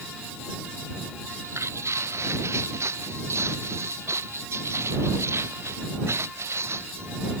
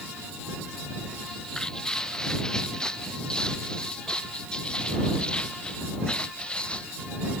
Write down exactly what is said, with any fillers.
(no speech)